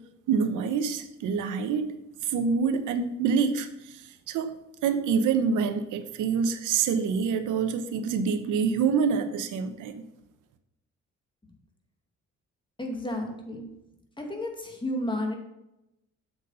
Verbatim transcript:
noise, light, food, and belief. So, and even when it feels silly, it also feels deeply human at the same time. Exactly. I think it's humanity